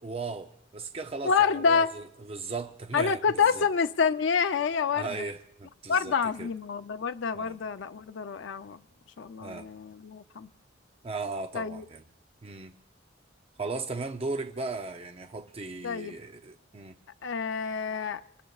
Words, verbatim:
واو بس كده خلاص يعني وردة. باظ. بالظبط انا تمام كنت اصلا بالظبط. مستنياها هي وردة. ايوه وردة بالظبط كده. عظيمة والله، وردة اه وردة، لا وردة رائعة ما شاء الله اه يعني، الله يرحمها. اه, آه طبعا طيب. يعني. مم. خلاص تمام، دورك بقى يعني حطي. طيب. مم. آه